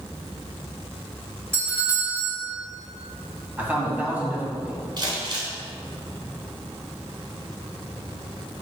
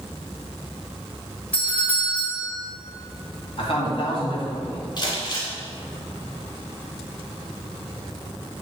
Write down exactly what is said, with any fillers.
I found a thousand different